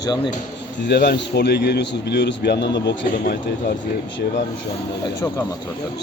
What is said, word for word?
Canlıyım. Siz de efendim sporla ilgileniyorsunuz biliyoruz. Bir yandan da boks ya da Muay Thai tarzı bir şey var mı şu anda? Yani? Çok amatör tabii.